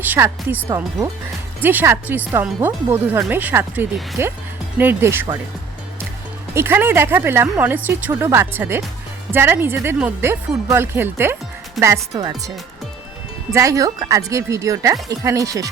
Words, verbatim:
সাতটি স্তম্ভ, যে সাতটি স্তম্ভ বৌদ্ধ ধর্মের সাতটি দিককে নির্দেশ করে। এখানেই দেখা পেলাম মনেস্ট্রির ছোট বাচ্চাদের, যারা নিজেদের মধ্যে ফুটবল খেলতে ব্যস্ত আছে। যাই হোক, আজকের ভিডিওটা এখানেই শেষ